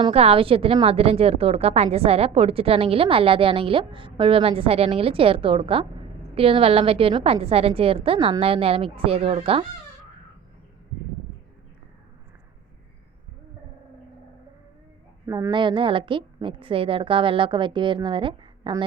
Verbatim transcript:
നമുക്ക് ആവശ്യത്തിന് മധുരം ചേർത്ത് കൊടുക്കാം. പഞ്ചസാര പൊടിച്ചിട്ടാണെങ്കിലും അല്ലാതെ ആണെങ്കിലും മുഴുവൻ പഞ്ചസാര ആണെങ്കിലും ചേർത്ത് കൊടുക്കാം. ഇത്തിരി ഒന്ന് വെള്ളം വറ്റി വരുമ്പോൾ പഞ്ചസാര ചേർത്ത് നന്നായി ഒന്ന് മിക്സ് ചെയ്ത് കൊടുക്കാം. നന്നായി ഒന്ന് ഇളക്കി മിക്സ് ചെയ്തെടുക്കുക. ആ വെള്ളമൊക്കെ വറ്റി വരുന്നവരെ നന്നായി